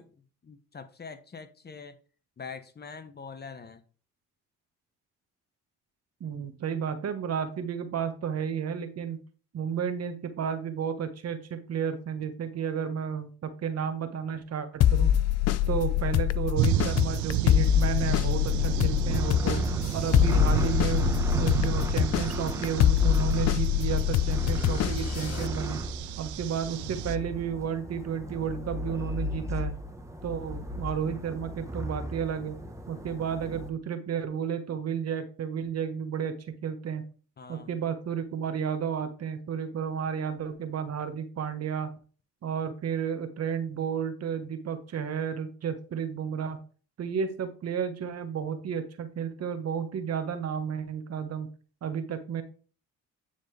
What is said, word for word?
सबसे अच्छे अच्छे बैट्समैन बॉलर हैं। हम्म, सही बात है। आरसीबी के पास तो है ही है, लेकिन मुंबई इंडियंस के पास भी बहुत अच्छे अच्छे प्लेयर्स हैं। जैसे कि अगर मैं सबके नाम बताना स्टार्ट करूं तो पहले तो रोहित शर्मा जो कि हिटमैन है, बहुत अच्छा खेलते हैं वो तो। और अभी हाल ही में जो चैंपियंस ट्रॉफी है वो तो उन्होंने जीत लिया था, चैंपियंस ट्रॉफी के चैंपियन बना। अब के बाद उससे पहले भी world T twenty world cup भी उन्होंने जीता है। तो और रोहित शर्मा की तो बात ही अलग है। उसके बाद अगर दूसरे प्लेयर बोले तो विल जैक है, विल जैक भी बड़े अच्छे खेलते हैं। हाँ। उसके बाद सूर्य कुमार यादव आते हैं, सूर्य कुमार यादव के बाद हार्दिक पांड्या, और फिर ट्रेंट बोल्ट, दीपक चहर, जसप्रीत बुमराह। तो ये सब प्लेयर जो है बहुत ही अच्छा खेलते हैं और बहुत ही ज्यादा नाम है इनका दम अभी तक में।